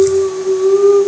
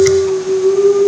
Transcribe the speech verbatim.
(no speech)